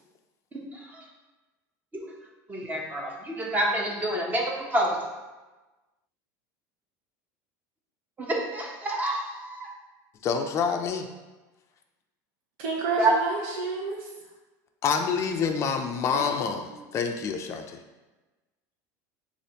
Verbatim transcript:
Believe that girl. You just got finished doing a makeup proposal. Don't try me. Congratulations. I'm leaving my mama. Thank you, Ashanti.